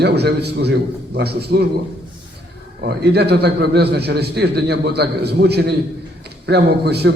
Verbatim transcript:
Я вже відслужив вашу службу. О, і де-то так приблизно через тиждень я був так змучений, прямо в костюмі.